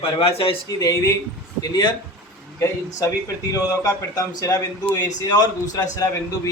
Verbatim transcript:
परिभाषा इसकी दे दी, क्लियर। इन सभी प्रतिरोधों का प्रथम शिरा बिंदु ए से और दूसरा शिरा बिंदु बी